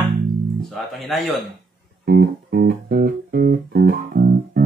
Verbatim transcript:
So atong hinayon.